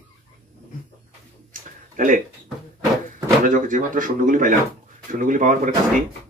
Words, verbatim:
তাহলে আমরা যখন যে মাত্র শূন্যগুলি পাইলাম, শূন্যগুলি পাওয়ার পরে কাজ কি,